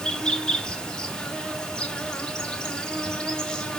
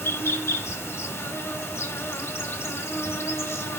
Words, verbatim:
(no speech)